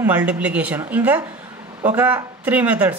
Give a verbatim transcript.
Multiplication. ఇంకా ఒక three methods